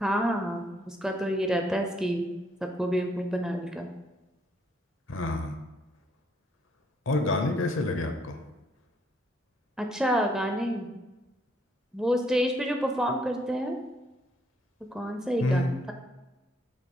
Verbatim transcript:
हाँ, उसका तो ये रहता है स्कीम सबको बेवकूफ बनाने का। हाँ। और गाने कैसे लगे आपको? अच्छा, गाने, वो स्टेज पे जो परफॉर्म करते हैं, तो कौन सा ही गाना हम्म। था।